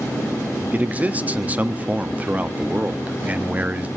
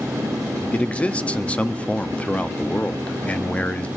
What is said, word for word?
It exists in some form throughout the world, and where it is